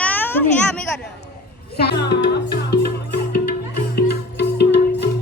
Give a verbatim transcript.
हे आम्ही करणार.